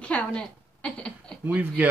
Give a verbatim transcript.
Count it. We've got